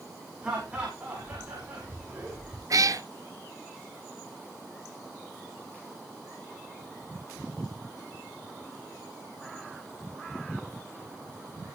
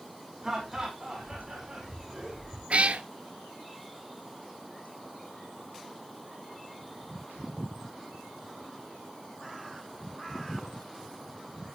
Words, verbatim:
(no speech)